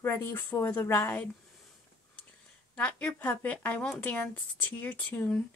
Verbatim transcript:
ready for the ride. Not your puppet, I won't dance to your tune.